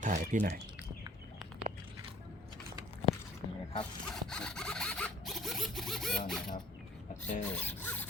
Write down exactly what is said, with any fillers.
ถ่ายพี่หน่อยนี่นะครับก็นะครับพัตเตอร์